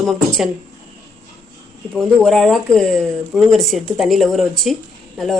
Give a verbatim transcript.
நம்ம கிச்சன் இப்போ வந்து ஒரு அழாக்கு புழுங்கரிசி எடுத்து தண்ணியில் ஊற வச்சு நல்லா